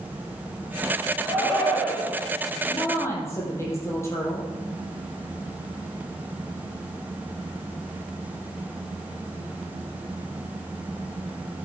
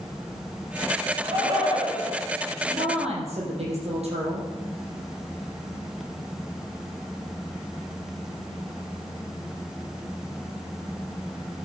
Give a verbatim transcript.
"Come on," said the biggest little turtle.